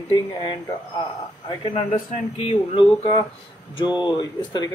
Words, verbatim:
and I can understand कि उन लोगों का जो इस तरीके